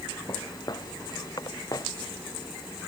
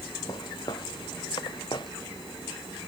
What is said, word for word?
(no speech)